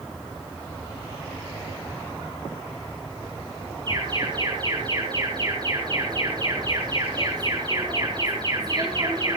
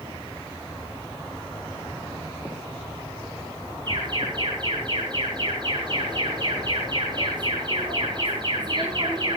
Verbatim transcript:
(no speech)